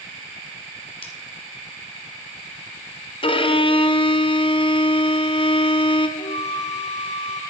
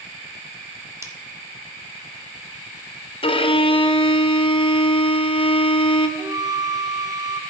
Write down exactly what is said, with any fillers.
(no speech)